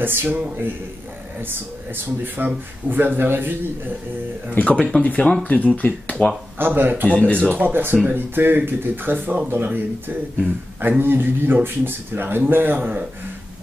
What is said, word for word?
Et elles, sont, elles sont des femmes ouvertes vers la vie. Et, et, et complètement différentes les toutes les trois. Ah ben, trois, les ces trois personnalités mmh. qui étaient très fortes dans la réalité. Mmh. Annie et Lily dans le film, c'était la reine-mère.